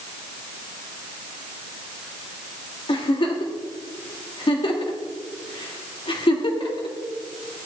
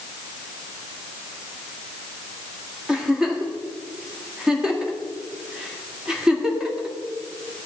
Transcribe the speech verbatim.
(no speech)